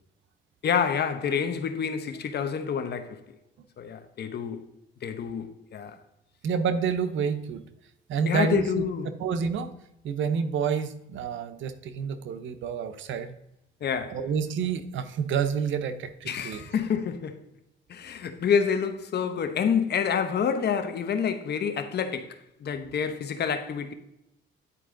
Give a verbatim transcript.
Yeah, yeah, they range between sixty thousand to one lakh fifty. So yeah, they do, they do, yeah. Yeah, but they look very cute. And Yeah, that they is, do. suppose, you know, if any boy is uh, just taking the corgi dog outside, Yeah. obviously um, girls will get attracted to it. Because they look so good. And and I've heard they are even like very athletic, like their physical activity.